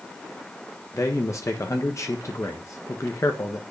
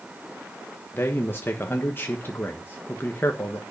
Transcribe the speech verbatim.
Then you must take a hundred sheep to graze, but be careful that